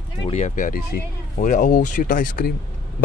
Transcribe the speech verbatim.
गुड़िया प्यारी सी। और ओ शिट आइसक्रीम